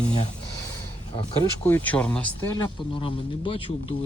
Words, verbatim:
Кришкою чорна стеля, панорами не бачу, обдуви